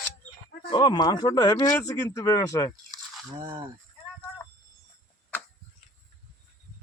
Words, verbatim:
ও মাংসটা হেভি হয়েছে কিন্তু বেশ। হ্যাঁ